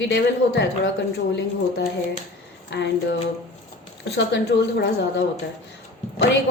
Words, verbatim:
Devil होता है, थोड़ा कंट्रोलिंग होता है एंड uh, उसका कंट्रोल थोड़ा ज़्यादा होता है। और एक